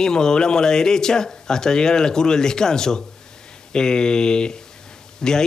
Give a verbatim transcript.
Doblamos a la derecha hasta llegar a la curva del descanso. Eh, de ahí